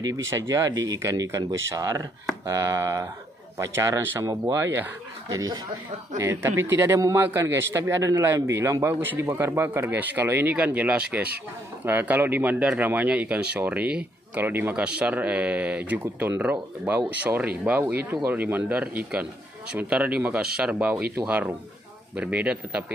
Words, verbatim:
Jadi bisa jadi ikan-ikan besar uh, pacaran sama buaya. Jadi eh, tapi tidak ada yang mau makan guys. Tapi ada nelayan bilang bagus dibakar-bakar guys. Kalau ini kan jelas guys. Uh, kalau di Mandar namanya ikan sori. Kalau di Makassar eh, juku tondro bau sori. Bau itu kalau di Mandar ikan. Sementara di Makassar bau itu harum. Berbeda tetapi